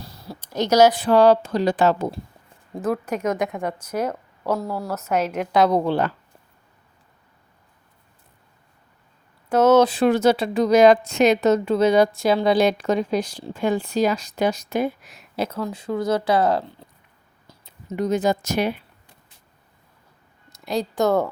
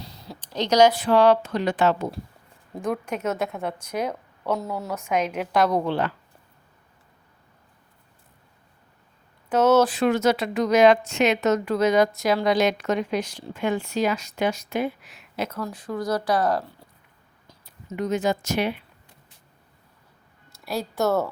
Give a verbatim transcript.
এগুলা সব হলো তাঁবু, দূর থেকেও দেখা যাচ্ছে অন্য অন্য সাইডের তাঁবুগুলা। তো সূর্যটা ডুবে যাচ্ছে, তো ডুবে যাচ্ছে, আমরা লেট করে ফেলছি আসতে আসতে। এখন সূর্যটা ডুবে যাচ্ছে। এই তো